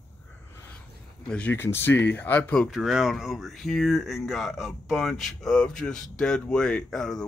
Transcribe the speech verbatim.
As you can see, I poked around over here and got a bunch of just dead weight out of the